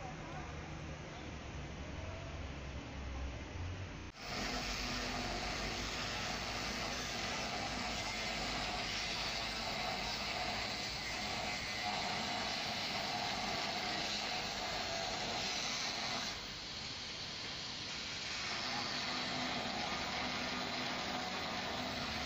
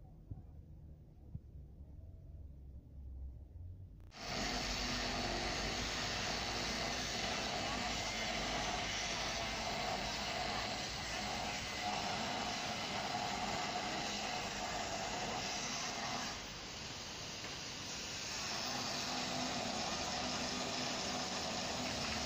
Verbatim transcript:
(no speech)